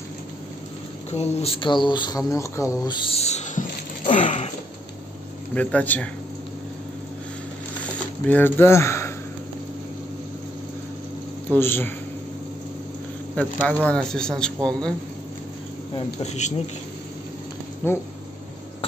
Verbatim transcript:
Καλώς, καλώς, χαμιόχ, καλώς. Μπετάτσι. Μπιερδά. Тоже. Это название, естественно, школы. М П Х И Ш Н И К. Ну,